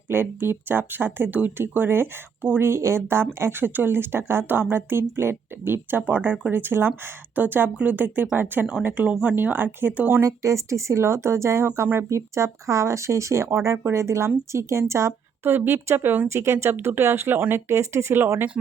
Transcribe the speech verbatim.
Plate beef চাপ সাথে দুইটি করে পুরি, এর দাম একশো চল্লিশ টাকা। তো আমরা তিন প্লেট বিফ চাপ অর্ডার করেছিলাম। তো চাপগুলো দেখতেই পাচ্ছেন অনেক লোভনীয় আর খেতেও অনেক টেস্টি ছিল। তো যাই হোক, আমরা বিফ চাপ খাওয়া শেষে অর্ডার করে দিলাম চিকেন চাপ। তো বিফ চাপ এবং চিকেন চাপ দুটোই আসলে অনেক টেস্টি ছিল, অনেক